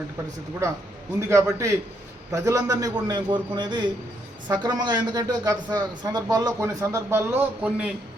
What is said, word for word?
పరిస్థితి కూడా ఉంది. కాబట్టి ప్రజలందరినీ కూడా నేను కోరుకునేది సక్రమంగా, ఎందుకంటే గత సందర్భాల్లో కొన్ని సందర్భాల్లో కొన్ని